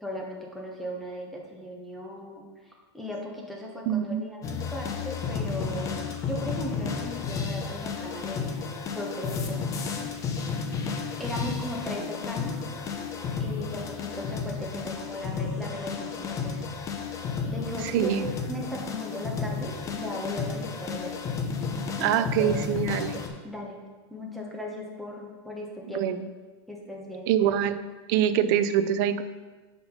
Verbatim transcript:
solamente conocí a una de ellas y se unió y de a poquito se fue consolidando su parte, pero yo por ejemplo no era tan cercana de dos veces, éramos como tres cercanas y de a poquito se fue teniendo como la, re- la relación con ellas. De hecho, Sí. me está comiendo la tarde, ya voy a salir para ver. Ah, ok, sí, dale. Dale, muchas gracias por, por este tiempo, Bueno, que estés bien. igual. Y que te disfrutes ahí